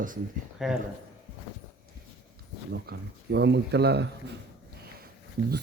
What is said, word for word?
असेल ते खायला लोकांना किंवा मग त्याला